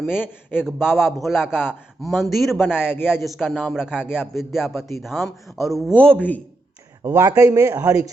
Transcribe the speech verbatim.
में एक बाबा भोला का मंदिर बनाया गया जिसका नाम रखा गया विद्यापति धाम, और वो भी वाकई में हर